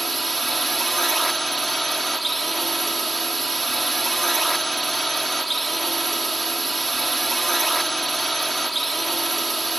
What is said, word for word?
(no speech)